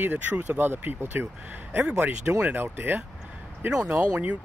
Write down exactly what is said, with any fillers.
the truth of other people too. Everybody's doing it out there. You don't know when you